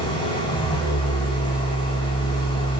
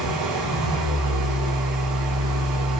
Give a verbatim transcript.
(no speech)